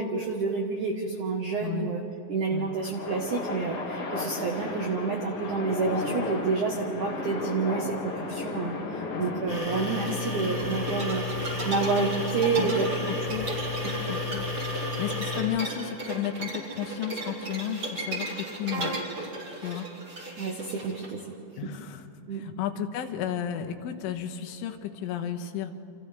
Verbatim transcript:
quelque chose de régulier, que ce soit un jeûne ou une alimentation classique, mais que ce serait bien que je me remette un peu dans mes habitudes et déjà ça pourra peut-être diminuer ces compulsions. Donc euh, vraiment merci de m'avoir écouté et d'être compris. Mais ce qui serait bien aussi, c'est de te remettre un peu de conscience quand tu manges, pour savoir que tu manges. Ouais, ça c'est compliqué ça. En tout cas, euh, écoute, je suis sûre que tu vas réussir